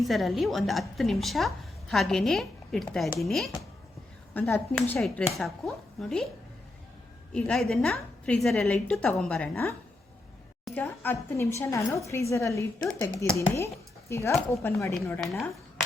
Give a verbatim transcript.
ಫ್ರೀಸರಲ್ಲಿ ಒಂದು ಹತ್ತು ನಿಮಿಷ ಹಾಗೇ ಇಡ್ತಾ ಇದ್ದೀನಿ. ಒಂದು ಹತ್ತು ನಿಮಿಷ ಇಟ್ಟರೆ ಸಾಕು. ನೋಡಿ, ಈಗ ಇದನ್ನು ಫ್ರೀಸರೆಲ್ಲ ಇಟ್ಟು ತೊಗೊಂಬರೋಣ. ಈಗ ಹತ್ತು ನಿಮಿಷ ನಾನು ಫ್ರೀಸರಲ್ಲಿ ಇಟ್ಟು ತೆಗೆದಿದ್ದೀನಿ. ಈಗ ಓಪನ್ ಮಾಡಿ ನೋಡೋಣ.